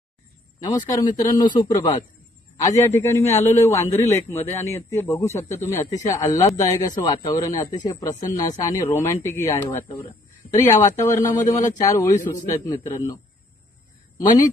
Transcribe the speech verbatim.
नमस्कार मित्रांनो, सुप्रभात। आज या ठिकाणी मी आलेलो आहे वांद्री लेक मध्ये आणि ते बघू शकता तुम्ही अतिशय आल्हाददायक असं वातावरण आहे, अतिशय प्रसन्न असं आणि रोमॅन्टिक आहे वातावरण। तर या वातावरणामध्ये मला चार ओळी सुचतात मित्रांनो। मनी